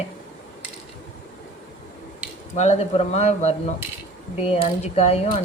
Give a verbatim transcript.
வலதுபுறமாக வரணும். இப்படி அஞ்சு காயும்